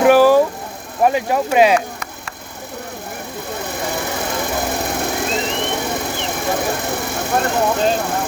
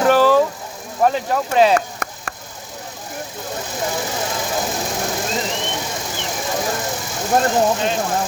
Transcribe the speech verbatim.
Bro, có lên chốt nè. Con